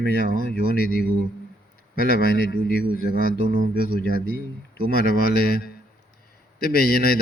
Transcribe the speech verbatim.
မရအောင်ရောနေသည်ကိုဘက်လက်ပိုင်းနှင့်တူသည်ဟုစကားသုံးလုံးပြောဆိုကြသည်ထို့မှတစ်ပါးလည်းတစ်ပင်ရင်းလိုက်